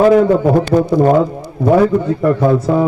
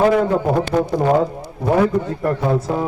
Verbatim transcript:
ਸਾਰਿਆਂ ਦਾ ਬਹੁਤ ਬਹੁਤ ਧੰਨਵਾਦ। ਵਾਹਿਗੁਰੂ ਜੀ ਕਾ ਖਾਲਸਾ।